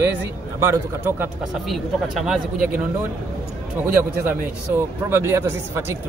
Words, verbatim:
na bado tukatoka tukasafiri kutoka Chamazi kuja Kinondoni, tumekuja kucheza mechi. So probably hata sisi fatigue